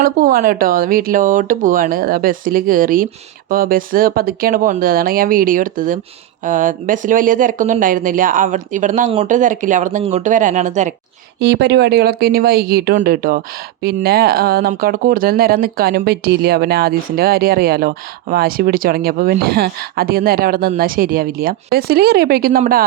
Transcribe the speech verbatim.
ഞങ്ങൾ പോവാണ് കേട്ടോ, വീട്ടിലോട്ട് പോവാണ്. ആ ബസ്സിൽ കയറി. അപ്പോൾ ബസ് പതുക്കെയാണ് പോകുന്നത്, അതാണ് ഞാൻ വീഡിയോ എടുത്തത്. ബസ്സിൽ വലിയ തിരക്കൊന്നും ഉണ്ടായിരുന്നില്ല. അവർ ഇവിടെ നിന്ന് അങ്ങോട്ട് തിരക്കില്ല, അവിടെ നിന്ന് ഇങ്ങോട്ട് വരാനാണ് തിരക്ക്. ഈ പരിപാടികളൊക്കെ ഇനി വൈകിട്ടുണ്ട് കേട്ടോ. പിന്നെ നമുക്കവിടെ കൂടുതൽ നേരം നിൽക്കാനും പറ്റിയില്ല. പിന്നെ ആദീസിൻ്റെ കാര്യം അറിയാമല്ലോ, വാശി പിടിച്ചു തുടങ്ങിയപ്പോൾ പിന്നെ അധികം നേരം അവിടെ നിന്നാൽ ശരിയാവില്ല. ബസ്സിൽ കയറിയപ്പോഴേക്കും നമ്മുടെ